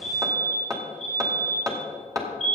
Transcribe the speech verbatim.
(no speech)